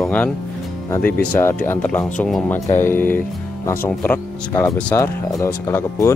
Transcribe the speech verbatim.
nanti bisa diantar langsung memakai langsung truk skala besar atau skala kebun.